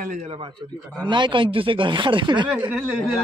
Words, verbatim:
ले जाला बात चोरी कर नहीं कहीं दूसरे घर